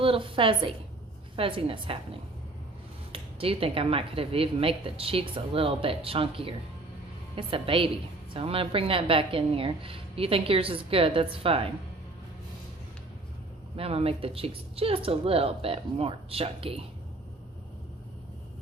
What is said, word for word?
A little fuzzy, fuzziness happening. I do think I might could have even make the cheeks a little bit chunkier. It's a baby, so I'm gonna bring that back in there. If you think yours is good, that's fine. Now I'm gonna make the cheeks just a little bit more chunky.